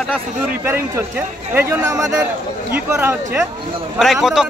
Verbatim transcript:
শুধু রিপেয়ারিং চলছে, এই জন্য আমাদের ই করা হচ্ছে। প্রায় কত